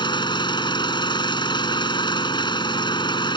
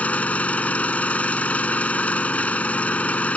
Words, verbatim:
(no speech)